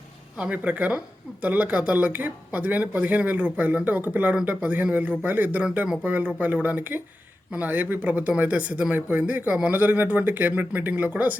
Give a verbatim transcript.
హామీ ప్రకారం తల్లుల ఖాతాల్లోకి పదివేలు పదిహేను వేల రూపాయలు అంటే ఒక పిల్లాడు ఉంటే పదిహేను వేల రూపాయలు, ఇద్దరుంటే ముప్పై వేల రూపాయలు ఇవ్వడానికి మన ఏపీ ప్రభుత్వం అయితే సిద్ధమైపోయింది. ఇక మొన్న జరిగినటువంటి కేబినెట్ మీటింగ్లో కూడా